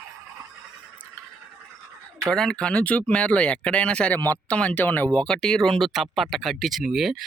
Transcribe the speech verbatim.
చూడండి కనుచూపు మేరలో ఎక్కడైనా సరే మొత్తం అంతే ఉన్నాయి, ఒకటి రెండు తప్ప అట్ట కట్టించినవి.